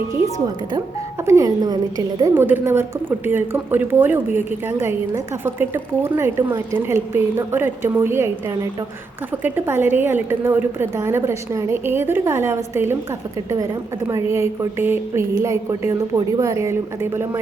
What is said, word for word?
ലേക്ക് സ്വാഗതം. അപ്പോൾ ഞാനിന്ന് വന്നിട്ടുള്ളത് മുതിർന്നവർക്കും കുട്ടികൾക്കും ഒരുപോലെ ഉപയോഗിക്കാൻ കഴിയുന്ന കഫക്കെട്ട് പൂർണ്ണമായിട്ടും മാറ്റാൻ ഹെൽപ്പ് ചെയ്യുന്ന ഒരു ഒറ്റമൂലി ആയിട്ടാണ് കേട്ടോ. കഫക്കെട്ട് പലരെയും അലട്ടുന്ന ഒരു പ്രധാന പ്രശ്നമാണ്. ഏതൊരു കാലാവസ്ഥയിലും കഫക്കെട്ട് വരാം. അത് മഴയായിക്കോട്ടെ, വെയിലായിക്കോട്ടെ, ഒന്ന് പൊടി പാറിയാലും, അതേപോലെ